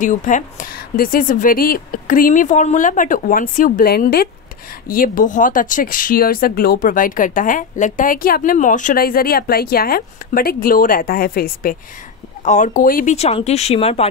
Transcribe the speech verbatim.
Dupe है। This is very creamy formula but once you blend it ये बहुत अच्छे शेयर से ग्लो प्रोवाइड करता है। लगता है कि आपने मॉइस्चराइजर ही अप्लाई किया है बट एक ग्लो रहता है फेस पे और कोई भी चंकी शिमर